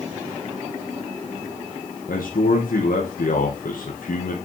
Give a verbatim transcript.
As Dorothy left the office, a few minutes